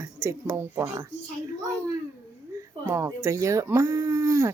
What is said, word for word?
เจ็ดโมงกว่าหมอกจะเยอะมาก